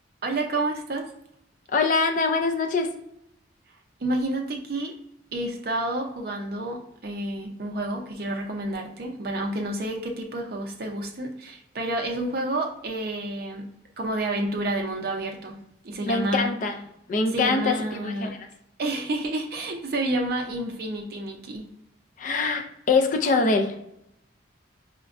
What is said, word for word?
Hola, ¿cómo estás? Hola Ana, buenas noches. Imagínate que he estado jugando eh, un juego que quiero recomendarte. Bueno, aunque no sé qué tipo de juegos te gusten, pero es un juego eh, como de aventura de mundo abierto. Y se Me llama, encanta, me se encanta ese tipo de llama, géneros. se llama Infinity Nikki. He escuchado de él.